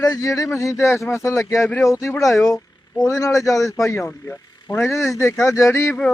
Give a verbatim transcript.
ਜਿਹੜੀ ਮਸ਼ੀਨ ਤੇ ਐਸਐਮਐਸ ਲੱਗਿਆ ਵੀਰੇ ਉਹ ਤੇ ਵਧਾਇਓ, ਉਹਦੇ ਨਾਲ ਜ਼ਿਆਦਾ ਸਫਾਈ ਆਉਂਦੀ ਆ। ਹੁਣ ਇਹ ਜੇ ਤੁਸੀਂ ਦੇਖਿਆ ਜਿਹੜੀ